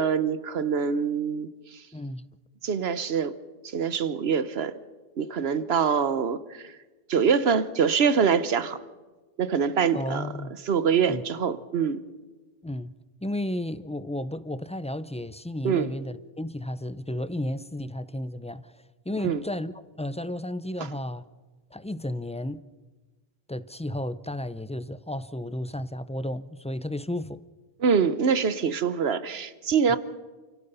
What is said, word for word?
呃，你可能，嗯，现在是现在是五月份，你可能到九月份、九十月份来比较好。那可能半哦，呃四五个月之对。后，嗯嗯，因为我我不我不太了解悉尼那边嗯的天气，它是比如说一年四季它的天气怎么样？因为在嗯洛呃在洛杉矶的话，它一整年的气候大概也就是二十五度上下波动，所以特别舒服。嗯，那是挺舒服的了。悉尼的对，